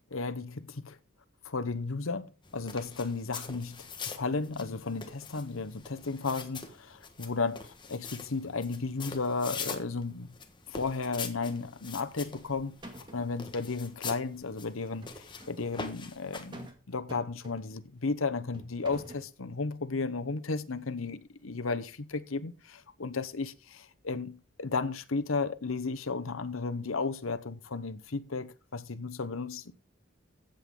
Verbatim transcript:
eher die Kritik vor den Usern, also dass dann die Sachen nicht gefallen, also von den Testern, wir haben so Testingphasen, wo dann explizit einige User äh, so vorher nein, ein Update bekommen und dann werden sie bei deren Clients, also bei deren, bei deren äh, Logdaten schon mal diese Beta, dann können die die austesten und rumprobieren und rumtesten, dann können die jeweilig Feedback geben und dass ich ähm, dann später lese ich ja unter anderem die Auswertung von dem Feedback, was die Nutzer benutzen